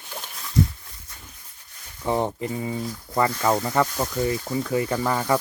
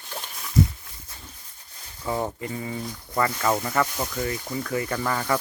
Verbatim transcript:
ก็เป็นควานเก่านะครับก็เคยคุ้นเคยกันมาครับ